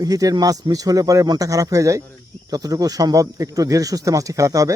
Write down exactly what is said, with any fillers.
হিটের মাছ miss হলে পরে মনটা খারাপ হয়ে যায়। যতটুকু সম্ভব একটু ধীরে সুস্থে মাছটি খেলাতে হবে।